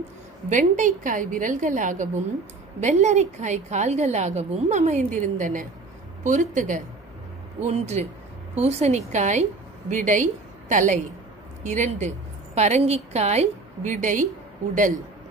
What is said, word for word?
வெண்டைக்காய் விரல்களாகவும் வெள்ளரிக்காய் கால்களாகவும் அமைந்திருந்தன. பொறுத்துக. ஒன்று, பூசணிக்காய் விடை தலை. இரண்டு, பரங்கிக்காய் விடை உடல்.